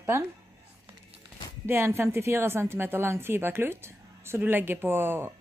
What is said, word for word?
Det er en femtifire centimeter lang fiberklut, så du legger på